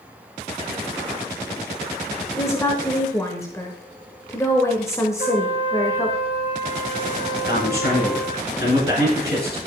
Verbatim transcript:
He was about to leave Winesburg, to go away to Sun City, where he hoped. Found him strangled, and with the handkerchiefs